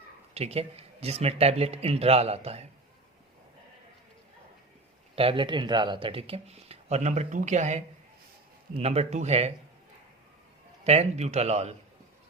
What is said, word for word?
ठीक है, जिसमें टैबलेट इंड्राल आता है, टैबलेट इंड्राल आता है। ठीक है, और नंबर टू क्या है, नंबर टू है पेनब्यूटालॉल।